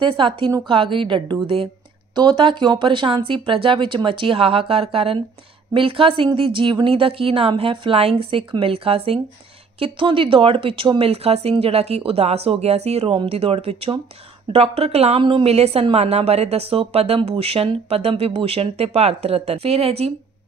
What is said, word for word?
ਤੇ ਸਾਥੀ ਨੂੰ ਖਾ ਗਈ ਡੱਡੂ ਦੇ। ਤੋਤਾ ਕਿਉਂ ਪਰੇਸ਼ਾਨ ਸੀ? ਪ੍ਰਜਾ ਵਿੱਚ ਮਚੀ ਹਾਹਾਕਾਰ ਕਾਰਨ। ਮਿਲਖਾ ਸਿੰਘ ਦੀ ਜੀਵਨੀ ਦਾ ਕੀ ਨਾਮ ਹੈ? ਫਲਾਇੰਗ ਸਿੱਖ ਮਿਲਖਾ ਸਿੰਘ। ਕਿੱਥੋਂ ਦੀ ਦੌੜ ਪਿੱਛੋਂ ਮਿਲਖਾ ਸਿੰਘ ਜਿਹੜਾ ਕਿ ਉਦਾਸ ਹੋ ਗਿਆ ਸੀ? ਰੋਮ ਦੀ ਦੌੜ ਪਿੱਛੋਂ। ਡਾਕਟਰ ਕਲਾਮ ਨੂੰ ਮਿਲੇ ਸਨਮਾਨਾਂ ਬਾਰੇ ਦੱਸੋ? ਪਦਮ ਭੂਸ਼ਣ, ਪਦਮ ਵਿਭੂਸ਼ਣ ਤੇ ਭਾਰਤ ਰਤਨ। ਫਿਰ ਹੈ ਜੀ